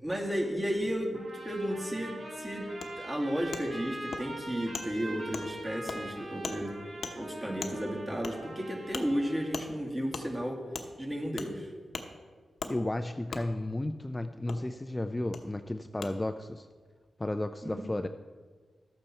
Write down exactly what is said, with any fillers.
Mas aí, e aí eu te pergunto, se, se a lógica diz que tem que ter outras espécies, outros, outros planetas habitados, por que que até hoje a gente não viu o sinal de nenhum deles? Eu acho que cai muito na... Não sei se você já viu naqueles paradoxos, paradoxos da floresta.